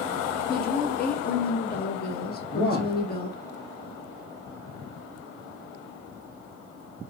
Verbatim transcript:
He drove eight one hundred dollar bills, personally wow. built.